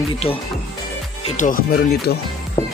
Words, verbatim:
Dito, ito, meron dito.